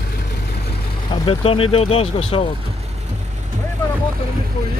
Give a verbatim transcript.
A beton ide u dozgo s ovog. Pa ima na motoru niko i